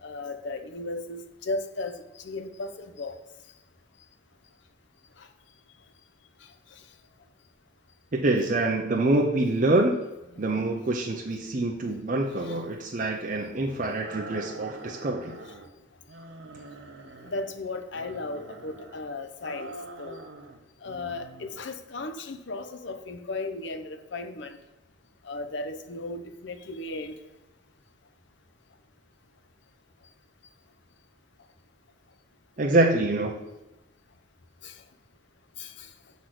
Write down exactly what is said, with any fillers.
Uh, the universe is just as a giant puzzle box. It is, and the more we learn, the more questions we seem to uncover. It's like an infinite regress of discovery. That's what I love about uh, science, though. Uh, it's this constant process of inquiry and refinement. Uh, there is no definitive end. Exactly, you know.